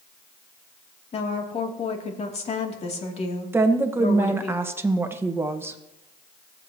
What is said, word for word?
Now our poor boy could not stand this ordeal. Then the good men asked him what he was.